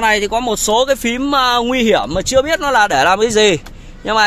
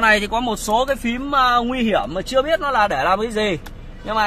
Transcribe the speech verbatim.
Này thì có một số cái phím uh, nguy hiểm mà chưa biết nó là để làm cái gì. Nhưng mà